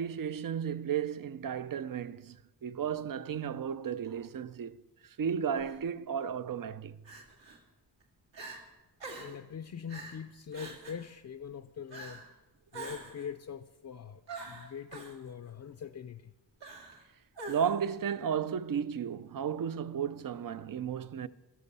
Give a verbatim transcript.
Appreciations replace entitlements because nothing about the relationship feel guaranteed or automatic. And appreciation keeps love fresh even after uh, long periods of uh, waiting or uncertainty. Long distance also teach you how to support someone emotionally